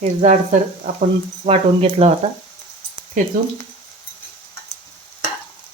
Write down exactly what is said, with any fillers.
हे जाडसर आपण वाटून घेतला होता ठेचून.